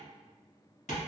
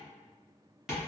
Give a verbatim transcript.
(no speech)